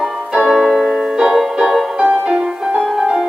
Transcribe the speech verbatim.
(no speech)